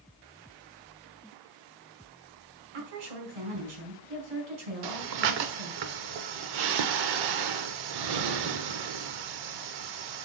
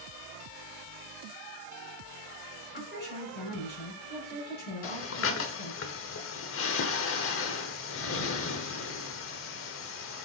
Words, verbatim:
Official information, cancel to trailer, and